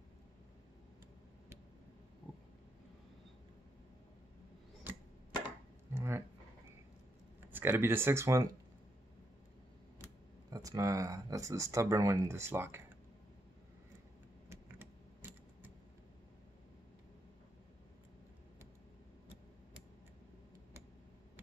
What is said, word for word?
Alright. It's gotta be the sixth one. That's my that's the stubborn one in this lock.